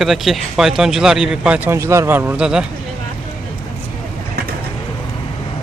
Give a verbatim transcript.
Buradaki faytoncular gibi faytoncular var burada da.